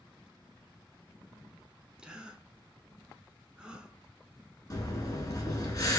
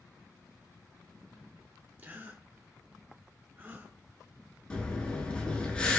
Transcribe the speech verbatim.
(no speech)